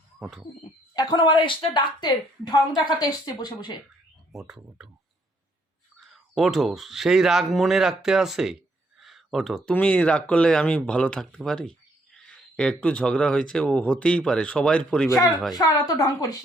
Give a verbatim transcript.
ওঠো। এখন আবার এসছে ডাকতে, ঢং দেখাতে এসছে বসে বসে। ওঠো ওঠো ওঠো, সেই রাগ মনে রাখতে আছে? ওঠো, তুমি রাগ করলে আমি ভালো থাকতে পারি? একটু ঝগড়া হয়েছে, ও হতেই পারে, সবাই পরিবারই হয়। সারা তো ঢং করিস।